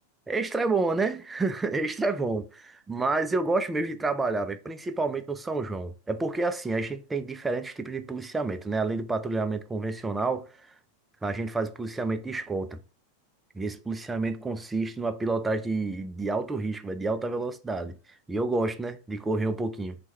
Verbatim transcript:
Extra é bom, né? Extra é bom. Mas eu gosto mesmo de trabalhar, velho, principalmente no São João. É porque assim, a gente tem diferentes tipos de policiamento, né? Além do patrulhamento convencional, a gente faz policiamento de escolta. E esse policiamento consiste numa pilotagem de, de alto risco, velho, de alta velocidade. E eu gosto, né, de correr um pouquinho.